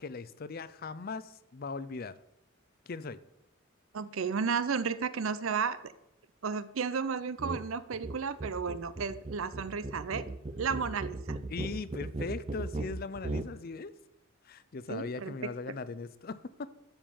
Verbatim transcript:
que la historia jamás va a olvidar. ¿Quién soy? Ok, una sonrisa que no se va. O sea, pienso más bien como en una película, pero bueno, es la sonrisa de la Mona Lisa. Y perfecto, sí es la Mona Lisa, ¿sí ves? Yo Sí, sabía que me ibas a perfecto. ganar en esto.